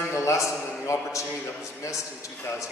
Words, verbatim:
The lesson and the opportunity that was missed in two thousand